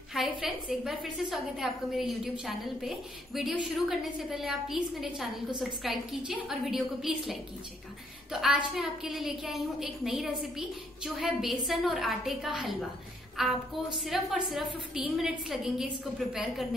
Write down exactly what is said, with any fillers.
Hi friends, एक बार फिर से स्वागत है आपका मेरे यूट्यूब चैनल पे। वीडियो शुरू करने से पहले आप प्लीज मेरे चैनल को सब्सक्राइब कीजिए और वीडियो को प्लीज लाइक कीजिएगा। तो आज मैं आपके लिए लेके आई हूँ एक नई रेसिपी जो है बेसन और आटे का हलवा। आपको सिर्फ और सिर्फ पंद्रह मिनट्स लगेंगे इसको प्रिपेयर करने